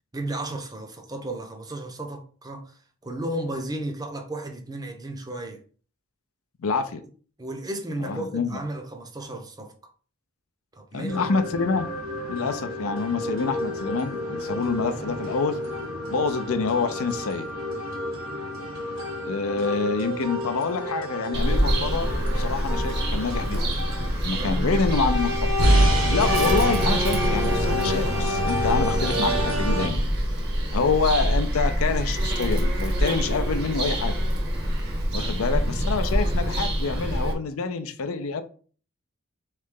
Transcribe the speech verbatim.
جيب لي عشر صفقات ولا خمستاشر صفقة كلهم بايظين، يطلع لك واحد اتنين عدلين شوية. بالعافيه. وال- والاسم انك واحد واخد اتنين. عامل خمستاشر صفقة. طب ماشي. احمد سليمان للاسف، يعني هم سايبين احمد سليمان، سابوا له الملف ده في الاول، بوظ الدنيا هو وحسين السيد. آه، يمكن طب اقول لك حاجه، يعني امير مرتضى بصراحه انا شايف كان ناجح جدا في المكان، بعيد انه مع المنتخب. لا والله انا شايف، يعني بص انا شايف، بص انت انا بختلف معاك في الحته دي دايما. هو انت كاره الشخصيه فبالتالي مش قابل منه اي حاجه، واخد بالك؟ بس انا شايف نجاحات بيعملها هو، بالنسبه لي مش فارق لي